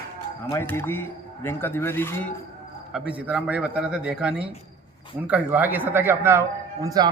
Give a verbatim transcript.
हमारी दीदी प्रियंका द्विवेदी जी अभी सीताराम भाई बता रहे थे देखा नहीं, उनका विवाह ऐसा था कि अपना उनसे